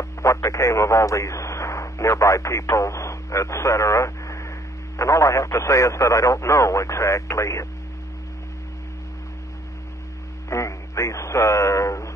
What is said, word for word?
what became of all these nearby peoples, et cetera. And all I have to say is that I don't know exactly. These uh,